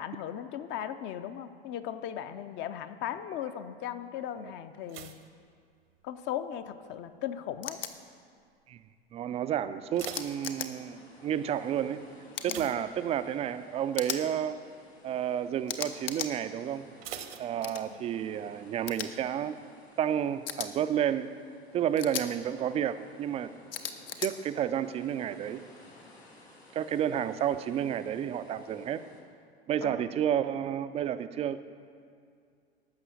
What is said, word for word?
ảnh hưởng đến chúng ta rất nhiều đúng không? Như công ty bạn giảm hẳn tám mươi phần trăm cái đơn hàng thì con số nghe thật sự là kinh khủng ấy. Nó nó giảm sút nghiêm trọng luôn ấy. Tức là tức là thế này, ông đấy uh, uh, dừng cho chín mươi ngày đúng không? Uh, thì nhà mình sẽ tăng sản xuất lên. Tức là bây giờ nhà mình vẫn có việc, nhưng mà trước cái thời gian chín mươi ngày đấy, các cái đơn hàng sau chín mươi ngày đấy thì họ tạm dừng hết. Bây giờ thì chưa, bây giờ thì chưa